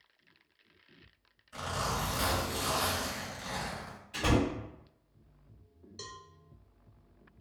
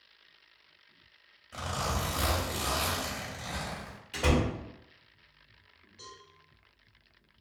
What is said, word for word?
(no speech)